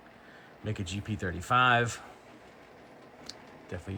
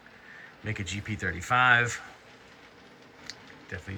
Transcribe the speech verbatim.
Make a G P thirty-five. Definitely